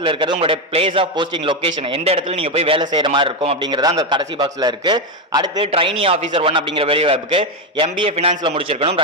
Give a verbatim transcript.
இருக்கிறது உங்களுடைய place of posting location, எந்த இடத்துல நீங்க போய் வேலை செய்யற மாதிரி இருக்கும் அப்படிங்கறது அந்த கடைசி பாக்ஸ்ல இருக்கு. அடுத்து ட்ரைனி ஆஃபீஸர் ஒன் அப்படிங்கிற வேலை வாய்ப்புக்கு எம்பிஏ ஃபினான்ஸ்ல முடிச்சிருக்கணும்.